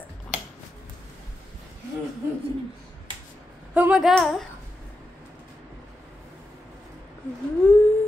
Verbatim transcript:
Oh my god.